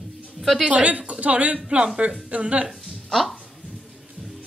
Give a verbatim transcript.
För att det är tar, du, tar du plumper under? Ja.